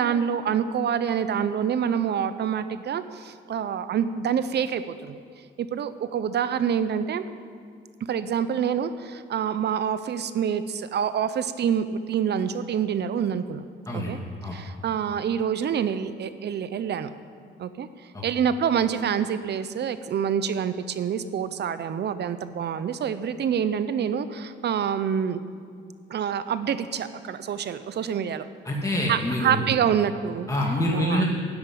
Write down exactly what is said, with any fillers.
దానిలో అనుకోవాలి అనే దానిలోనే మనము ఆటోమేటిక్‌గా ఆహ్, అన్ దాన్ని ఫేక్ అయిపోతుంది. ఇప్పుడు ఒక ఉదాహరణ ఏంటంటే, ఫర్ ఎగ్జాంపుల్ నేను ఆహ్, మా ఆఫీస్ మేట్స్ ఆ ఆఫీస్ టీమ్ టీమ్ లంచో, టీమ్ డిన్నరో ఉందనుకుందాం. ఓకే. అవునండి. అవును. ఆహ్, ఈ రోజున నేను ఎల్ ఎ ఎల్ ఎళ్ళాను. ఓకే. ఓకే. ఎళ్ళినప్పుడు మంచి ఫ్యాన్సీ ప్లేస్ ఎక్స్ మంచిగా అనిపించింది. స్పోర్ట్స్ ఆడాము. అవి అంతా బావుంది. సో, ఎవ్రీథింగ్ ఏంటంటే నేను ఆహ్, హ్మ్, ఆహ్, అప్డేట్ ఇచ్చా అక్కడ సోషల్ సోషల్ మీడియాలో. అంటే హ్యా మీరు హ్యాపీగా ఉన్నట్టు. ఆ! మీరు వెళ్ళిన ఆహ్